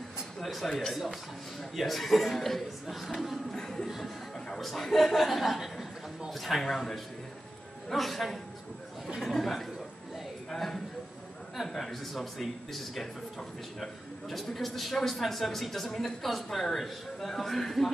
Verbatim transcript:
So yeah, it's not. Yes. No, it's not. Okay, we're silent. Just hang around there. No, just hang. Um, and boundaries. This is obviously this is again for photographers. You know, just because the show is fan servicey doesn't mean the cosplayer is.